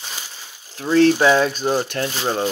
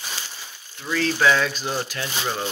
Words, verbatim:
three bags of Tangerello.